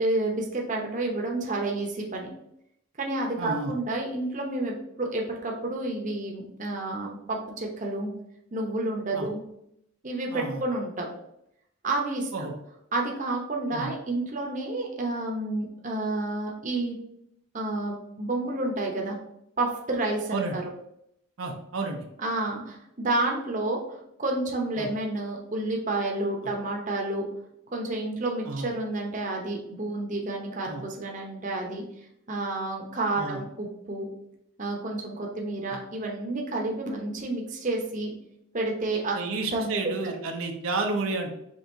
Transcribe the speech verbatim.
ఆహ్, బిస్కెట్ ప్యాకెటో ఇవ్వడం చాలా ఈజీ పని. కానీ అది ఆహా! కాకుండా ఇంట్లో మేమెప్పుడు ఎప్పటికప్పుడు ఇవి ఆహ్, పప్పు చెక్కలు, ఆ! నువ్వులుండలు ఇవి ఆహా! పెట్టుకొనుంటాం. అవి ఇస్తాం. ఓహో! అది కాకుండా ఓహో! ఇంట్లోనే ఆహ్, హ్మ్, ఆహ్, ఈ ఆహ్, బొంగులుంటాయి గదా! పఫ్డ్ రైస్ అవునండి. అంటారు. ఆ! అవునండి. ఆ! దాంట్లో కొంచెం ఆ! లెమన్, ఉల్లిపాయలు, ఆ! టమాటాలు, కొంచెం ఇంట్లో ఆహా! మిక్స్చర్ ఉందంటే అది, బూందీ గాని, ఆ! కారపూస గాని అంటే అది, ఆహ్, ఆ! కారం, ఉప్పు, ఆహ్, కొంచెం కొత్తిమీర ఇవన్నీ కలిపి మంచి మిక్స్ చేసి పెడితే ఈస్ట్ సైడు అద్భుతంగుంటది. దాన్ని జాలుమురి అంటారు.